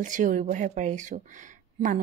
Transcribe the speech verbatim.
চিঞৰিবহে পাৰিছোঁ।